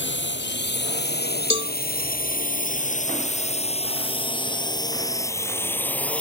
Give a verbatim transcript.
(no speech)